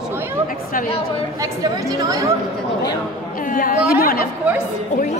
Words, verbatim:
Oil? Extra virgin. Extra virgin oil? Yeah. Yeah. Water, of course. Oil.